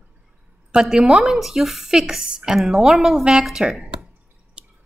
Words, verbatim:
But the moment you fix a normal vector